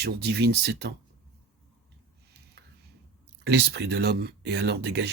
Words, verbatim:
Divine s'étend. L'esprit de l'homme est alors dégagé.